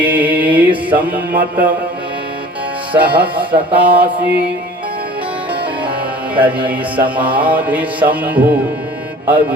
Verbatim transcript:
सम्मत सहस्रतासी तजी समाधि शंभु